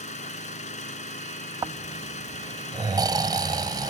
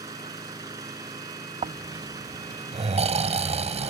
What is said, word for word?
(no speech)